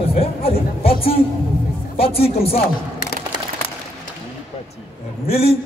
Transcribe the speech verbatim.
Allez, parti, parti comme ça. Milly.